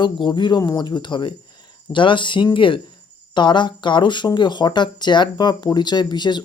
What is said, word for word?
গভীর ও মজবুত হবে। যারা সিঙ্গেল তারা কারোর সঙ্গে হঠাৎ চ্যাট বা পরিচয়ে বিশেষ